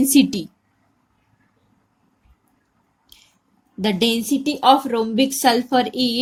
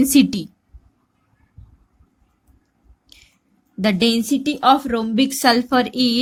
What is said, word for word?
density. The density of rhombic sulfur is